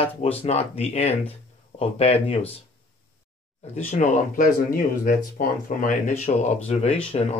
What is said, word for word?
That was not the end of bad news. Additional unpleasant news that spawned from my initial observation